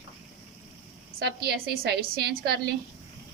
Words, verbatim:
सबकी ऐसे ही sides change कर लें।